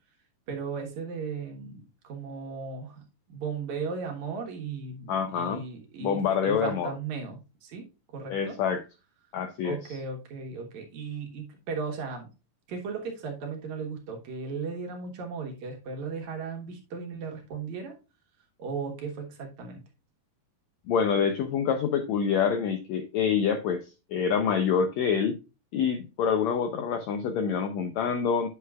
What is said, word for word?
pero ese de como bombeo de amor y, Ajá. y, y, fa- y Bombardeo de amor. fantasmeo, ¿sí? ¿Correcto? Exacto. Así Ok, es. ok, ok. Y, y, pero, o sea, ¿qué fue lo que exactamente no le gustó? ¿Que él le diera mucho amor y que después lo dejara en visto y no le respondiera? ¿O qué fue exactamente? Bueno, de hecho fue un caso peculiar en el que ella pues era mayor que él y por alguna u otra razón se terminaron juntando.